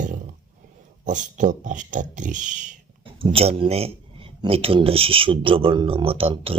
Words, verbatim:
আঠেরো অস্ত পাঁচটা ত্রিশ। জন্মে মিথুন রাশি শূদ্রবর্ণ মতান্তরে